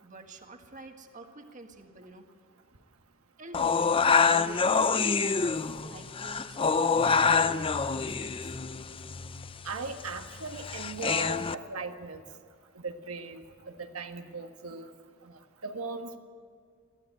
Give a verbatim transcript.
but short flights are quick and simple, you know. Tell me, Oh, I know you. like me, Oh, I know you. I actually enjoy And the flight meals, the trays, the tiny boxes, uh, the warm